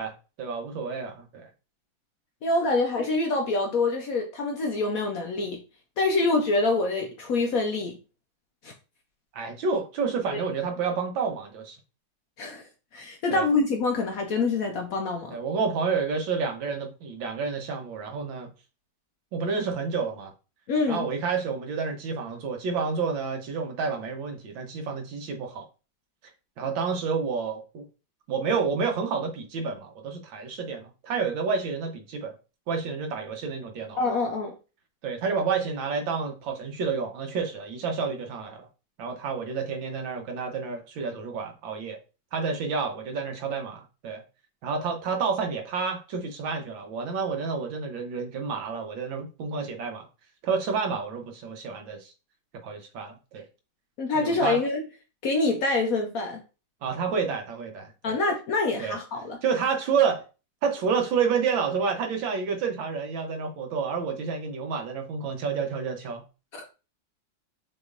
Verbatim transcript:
对吧？无所谓啊，对。因为我感觉还是遇到比较多，就是他们自己又没有能力，但是又觉得我得出一份力。哎，就就是反正我觉得他不要帮倒忙就是。那大部分情况可能还真的是在当帮倒忙。我跟我朋友有一个是两个人的两个人的项目，然后呢，我们认识很久了嘛。嗯。然后我一开始我们就在那机房做，机房做呢，其实我们代码没什么问题，但机房的机器不好。然后当时我我我没有我没有很好的笔记本嘛，我都是台式电脑。他有一个外星人的笔记本，外星人就打游戏的那种电脑。嗯嗯嗯。对，他就把外星拿来当跑程序的用，那确实一下效率就上来了。然后他我就在天天在那儿跟他在那儿睡在图书馆熬夜。他在睡觉，我就在那敲代码，对，然后他他到饭点，啪就去吃饭去了。我他妈我真的我真的人人人麻了，我在那疯狂写代码。他说吃饭吧，我说不吃，我写完再吃，就跑去吃饭了。对，那他至少应该给你带一份饭啊，他会带，他会带啊，那那也还好了。就他除了他除了出了一份电脑之外，他就像一个正常人一样在那活动，而我就像一个牛马在那疯狂敲敲敲敲敲。